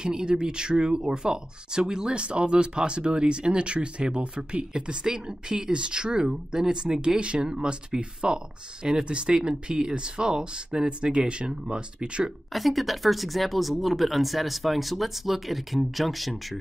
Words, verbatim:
can either be true or false. So we list all those possibilities in the truth table for P. If the statement P is true, then its negation must be false. And if the statement P is false, then its negation must be true. I think that that first example is a little bit unsatisfying, so let's look at a conjunction truth